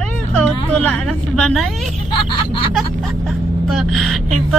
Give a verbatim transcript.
Ay, tutula na si Banay. Ito.